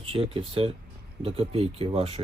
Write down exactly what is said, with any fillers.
чек і все до копійки вашої.